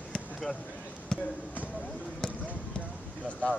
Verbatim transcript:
Lo stavo.